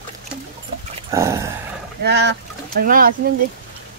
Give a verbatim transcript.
아. 야, 얼마나 맛있는지.